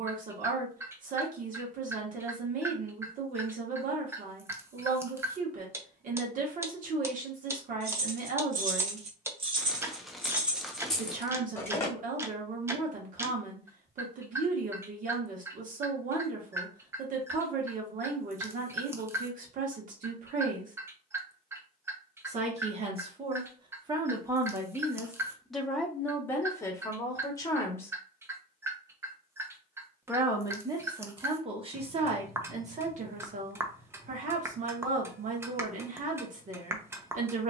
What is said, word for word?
works of art, Psyche is represented as a maiden with the wings of a butterfly, along with Cupid, in the different situations described in the allegory. The charms of the two elder were more than common, but the beauty of the youngest was so wonderful that the poverty of language is unable to express its due praise. Psyche, henceforth, frowned upon by Venus, derived no benefit from all her charms. Brow a magnificent temple, she sighed, and said to herself, "Perhaps my love, my lord, inhabits there," and directed